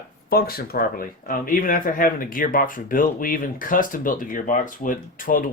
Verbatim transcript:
function properly. Um, even after having the gearbox rebuilt, we even custom built the gearbox with twelve to